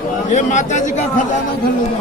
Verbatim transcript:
ये माता जी का खजाना